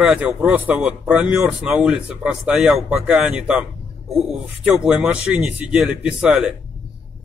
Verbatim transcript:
Тратил, просто вот промерз на улице, простоял, пока они там в теплой машине сидели, писали.